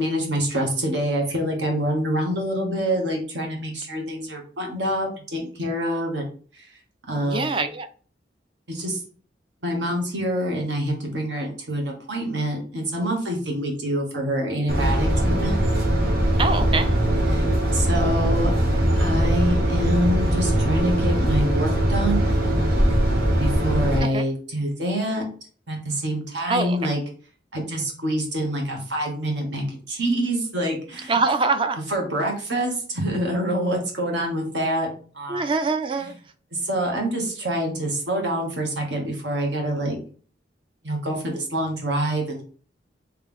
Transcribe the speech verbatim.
Manage my stress today. I feel like I'm running around a little bit, like trying to make sure things are buttoned up and taken care of. And um, Yeah, yeah. it's just my mom's here and I have to bring her into an appointment. It's a monthly thing we do for her antibiotic treatment. Oh, okay. So I am just trying to get my work done before Okay. I do that. At the same Oh, time, okay. like I've just squeezed in like a five minute mac and cheese, like for breakfast. I don't know what's going on with that. Um, so I'm just trying to slow down for a second before I gotta like, you know, go for this long drive and